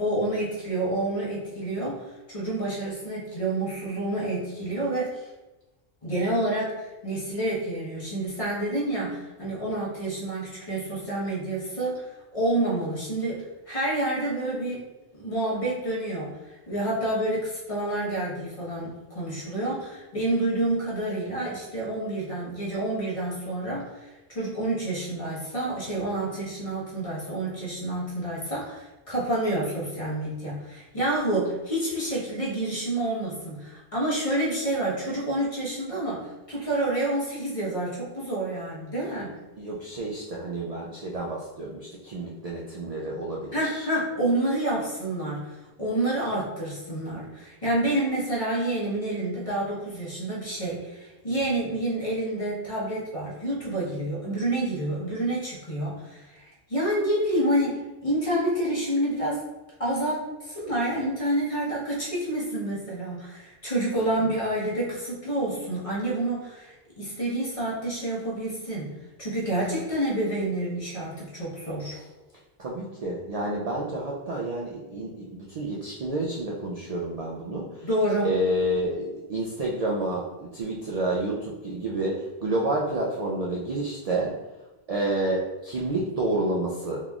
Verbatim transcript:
O onu etkiliyor, o onu etkiliyor. Çocuğun başarısını etkiliyor, mutsuzluğunu etkiliyor ve genel olarak nesiller etkileniyor. Şimdi sen dedin ya hani on altı yaşından küçüklerin sosyal medyası olmamalı. Şimdi her yerde böyle bir muhabbet dönüyor ve hatta böyle kısıtlamalar geldiği falan konuşuluyor. Benim duyduğum kadarıyla işte on birden, gece on birden sonra çocuk on üç yaşındaysa, şey on altı yaşın altındaysa, on üç yaşın altındaysa kapanıyor sosyal medya. Yahu hiçbir şekilde girişimi olmasın. Ama şöyle bir şey var, çocuk on üç yaşında ama tutar oraya on sekiz yazar. Çok bu zor yani, değil mi? Yok şey işte hani ben şeyden bahsediyorum, işte kimlik denetimleri olabilir. Heh, heh, onları yapsınlar. Onları arttırsınlar. Yani benim mesela yeğenimin elinde daha dokuz yaşında bir şey. Yeğenimin elinde tablet var. YouTube'a giriyor, öbürüne giriyor, öbürüne çıkıyor. Yani ne bileyim hani internet erişimini biraz azaltsınlar. Yani internet her dakika çekmesin mesela. Çocuk olan bir ailede kısıtlı olsun. Anne bunu istediği saatte şey yapabilsin. Çünkü gerçekten ebeveynlerin işi artık çok zor. Tabii ki. Yani bence hatta yani bütün yetişkinler için de konuşuyorum ben bunu. Doğru. Ee, Instagram'a, Twitter'a, YouTube gibi global platformlara girişte e, kimlik doğrulaması